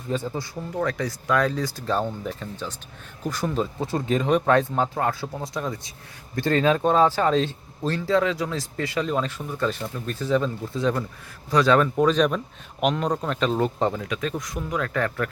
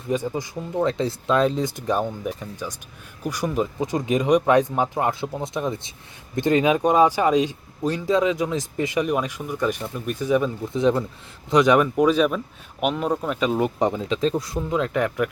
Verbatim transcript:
এত সুন্দর একটা স্টাইলিশড গাউন দেখেন, জাস্ট খুব সুন্দর, প্রচুর গের হবে। প্রাইস মাত্র আটশো পঞ্চাশ টাকা দিচ্ছি। ভিতরে ইনার করা আছে। আর এই উইন্টারের জন্য স্পেশালি অনেক সুন্দর কালেকশন। আপনি বিচে যাবেন, ঘুরতে যাবেন, কোথাও যাবেন, পরে যাবেন, অন্যরকম একটা লুক পাবেন এটাতে। খুব সুন্দর একটা অ্যাট্রাকশন